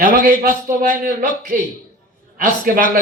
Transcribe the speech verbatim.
এবং এই বাস্তবায়নের লক্ষ্যেই আজকে বাংলা